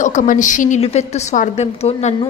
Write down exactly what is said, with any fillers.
ఒక మనిషి నిలువెత్తు స్వార్థంతో నన్ను